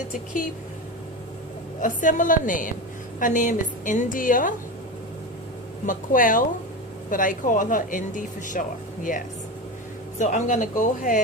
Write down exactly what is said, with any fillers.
to keep a similar name. Her name is India McQuell, but I call her Indy for short. Yes. So I'm going to go ahead